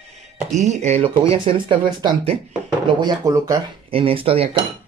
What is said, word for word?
Y eh, lo que voy a hacer es que el restante lo voy a colocar en esta de acá.